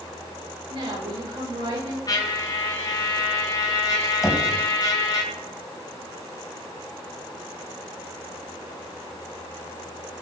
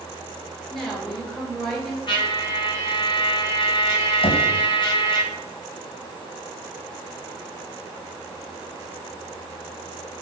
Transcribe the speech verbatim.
Now, will you come right in?